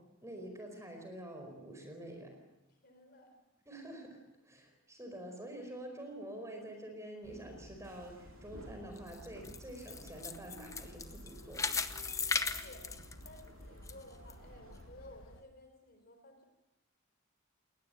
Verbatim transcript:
那一个菜就要五十美元。天呐！是的，所以说中国胃在这边，你想吃到中餐的话，最最省钱的办法还是自己做。